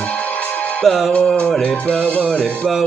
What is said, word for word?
Parole, parole, parole.